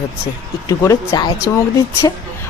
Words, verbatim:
হচ্ছে একটু করে চায়ে চুমুক দিচ্ছে